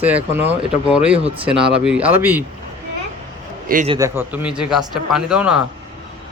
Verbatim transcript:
এখনো এটা বড়ই হচ্ছে না। আরবি আরবি এই যে দেখো, তুমি যে গাছটা পানি দাও না,